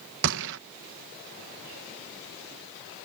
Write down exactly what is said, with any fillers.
(no speech)